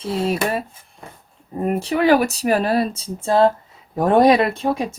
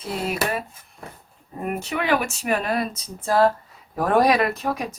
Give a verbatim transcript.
이를 음, 키우려고 치면은 진짜 여러 해를 키웠겠죠.